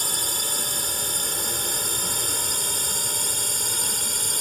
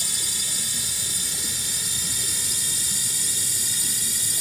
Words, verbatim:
(no speech)